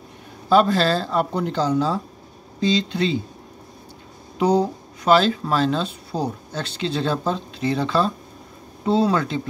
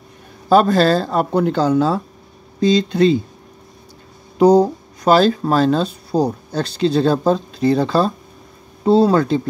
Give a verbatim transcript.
अब है आपको निकालना पी थ्री, तो फाइव माइनस फोर, एक्स की जगह पर थ्री रखा, टू मल्टीप्लाई